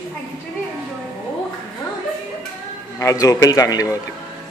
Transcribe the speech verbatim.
आज झोपेल चांगली बहुतेक.